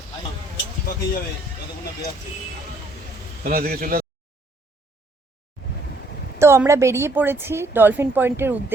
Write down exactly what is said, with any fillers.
খেয়ে যাবে যতক্ষণ না বেরাচ্ছে তাহলে দিকে চলে। তো আমরা বেরিয়ে পড়েছি ডলফিন পয়েন্টের উদ্দেশ্যে।